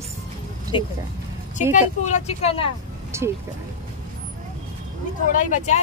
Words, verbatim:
ठीक है, चिकन पूरा चिकन है। ठीक है, थोड़ा ही बचा है।